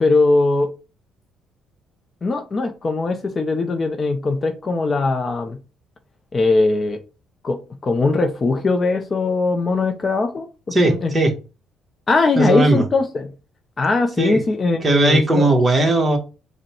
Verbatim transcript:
Pero no, no es como ese secretito que encontré como la eh, co- como un refugio de esos monos escarabajos. Porque, Sí, eh, sí, ah, era eso eso mismo. entonces. Ah, sí, Sí, sí, que eh, veis sí. como huevos.